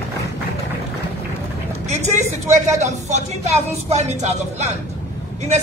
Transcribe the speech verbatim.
The tree is situated on fourteen thousand square meters of land